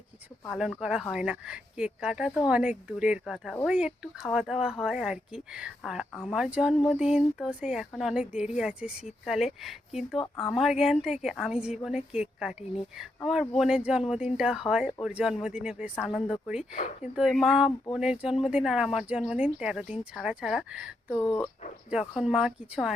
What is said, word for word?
কিছু পালন করা হয় না। কেক কাটা তো অনেক দূরের কথা, ওই একটু খাওয়া দাওয়া হয় আর কি। আর আমার জন্মদিন তো সেই এখন অনেক দেরি আছে, শীতকালে, কিন্তু আমার জ্ঞান থেকে আমি জীবনে কেক কাটিনি। আমার বোনের জন্মদিনটা হয়, ওর জন্মদিনে বেশ আনন্দ করি, কিন্তু ওই মা বোনের জন্মদিন আর আমার জন্মদিন তেরো দিন ছাড়া ছাড়া। তো যখন মা কিছু